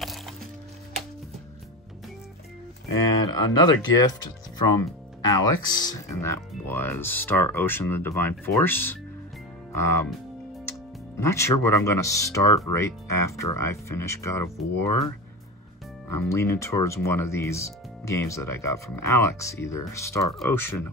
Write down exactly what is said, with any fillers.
And another gift from Alex, and that was Star Ocean, the Divine Force. Um, not sure what I'm gonna start right after I finish God of War. I'm leaning towards one of these games that I got from Alex, either Star Ocean